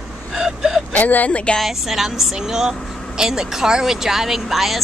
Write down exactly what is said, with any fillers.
And then the guy said I'm single, and the car went driving by us